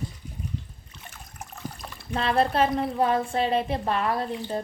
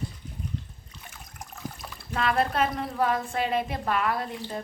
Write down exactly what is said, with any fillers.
నాగర్ కర్నూల్ వాళ్ళ సైడ్ అయితే బాగా తింటారు.